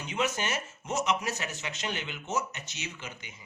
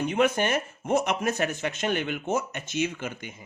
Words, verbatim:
Consumers हैं वो अपने सेटिस्फेक्शन लेवल को अचीव करते हैं।